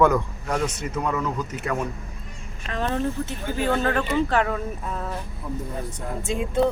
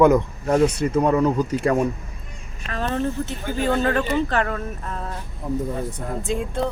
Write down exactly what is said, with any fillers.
বলো রাজশ্রী, তোমার অনুভূতি কেমন? আমার অনুভূতি খুবই অন্যরকম, কারণ যেহেতু